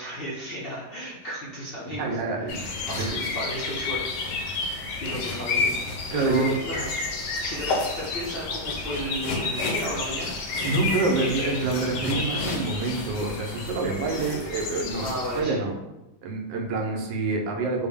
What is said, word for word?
Sì, con tus amigos. Ah, ya, ya. Parece suerte. Y los amigos. Pero yo... Si te piensas cómo fue el día o la mañana. Yo creo que en la versión más un momento, ¿te has visto lo que baile? Ah, vale. No. En plan, si había algo